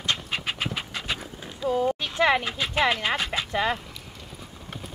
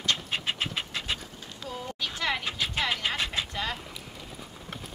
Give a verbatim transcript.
Oh, keep turning, keep turning, that's better.